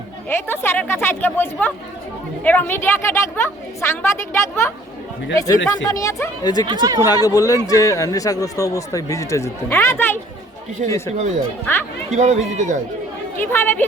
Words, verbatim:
এই তো স্যারের কাছে আজকে বসবো এবং মিডিয়াকে ডাকবো, সাংবাদিক ডাকবো, এই সিদ্ধান্ত নিয়েছে। এই যে কিছুক্ষণ আগে বললেন যে নেশাগ্রস্ত অবস্থায় ভিজিটে যেতেন, হ্যাঁ যাই। কিভাবে যায়? হ্যাঁ কিভাবে ভিজিটে যায়? কিভাবে